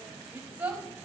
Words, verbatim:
(no speech)